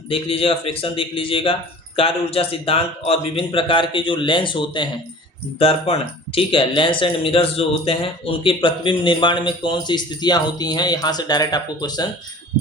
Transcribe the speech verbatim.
देख लीजिएगा, फ्रिक्शन देख लीजिएगा, कार्य ऊर्जा सिद्धांत और विभिन्न प्रकार के जो लेंस होते हैं, दर्पण, ठीक है, लेंस एंड मिरर्स जो होते हैं, उनके प्रतिबिंब निर्माण में कौन सी स्थितियां होती हैं, यहाँ से डायरेक्ट आपको क्वेश्चन